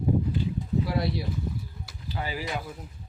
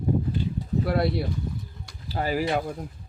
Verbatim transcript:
કરાઈ ગયો આ એવી આપો તો